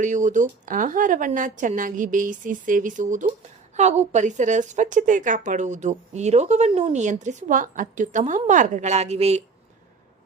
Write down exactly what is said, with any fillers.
ತೊಳೆಯುವುದು, ಆಹಾರವನ್ನು ಚೆನ್ನಾಗಿ ಬೇಯಿಸಿ ಸೇವಿಸುವುದು ಹಾಗೂ ಪರಿಸರ ಸ್ವಚ್ಛತೆ ಕಾಪಾಡುವುದು ಈ ರೋಗವನ್ನು ನಿಯಂತ್ರಿಸುವ ಅತ್ಯುತ್ತಮ ಮಾರ್ಗಗಳಾಗಿವೆ.